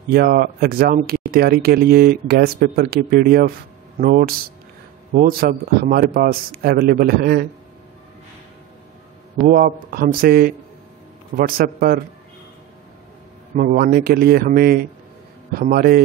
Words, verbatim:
या एग्ज़ाम की तैयारी के लिए गैस पेपर की पीडीएफ, नोट्स, वो सब हमारे पास अवेलेबल हैं। वो आप हमसे व्हाट्सएप पर मंगवाने के लिए हमें हमारे